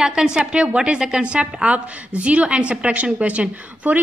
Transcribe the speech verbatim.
क्या कंसेप्ट है, what is the concept of zero and subtraction question. For